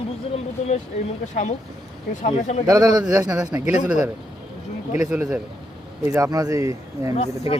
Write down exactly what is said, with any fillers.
বুঝলাম প্রথমে এই মুখে শামুক, কিন্তু সামনে সামনে দাঁড়া দাঁড়া যাস না যাস না গেলে চলে যাবে, গেলে চলে যাবে। এই যে আপনারা যে যেটা থেকে